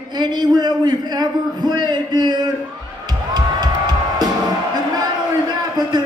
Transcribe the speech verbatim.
anywhere we've ever played, dude.